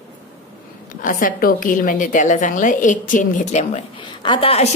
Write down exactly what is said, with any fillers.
असा टोक येईल म्हणजे त्याला चांगलं एक चेन घेतल्यामुळे. आता अशी